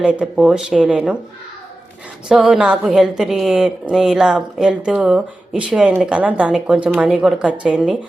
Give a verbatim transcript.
అయితే పోస్ట్ చేయలేను. సో నాకు హెల్త్ రీ ఇలా హెల్త్ ఇష్యూ అయింది కదా, దానికి కొంచెం మనీ కూడా ఖర్చు అయింది.